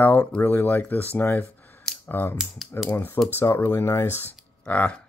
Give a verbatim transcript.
out. Really like this knife. Um, that one flips out really nice. Ah,